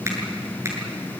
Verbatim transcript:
(no speech)